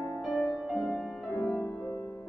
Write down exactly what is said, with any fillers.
(no speech)